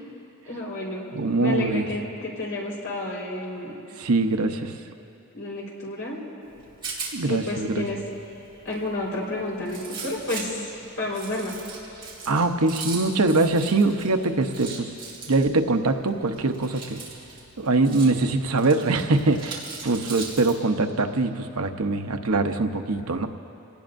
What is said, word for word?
Ah, bueno, me ¿Cómo alegra ves? que, que te haya gustado el- Sí, gracias. la lectura. Y pues Gracias, si gracias. tienes alguna otra pregunta en el futuro, pues podemos verla. Ah, ok, sí, muchas gracias. Sí, fíjate que este, pues ya ahí te contacto, cualquier cosa que ahí necesites saber, pues espero contactarte y pues para que me aclares un poquito, ¿no?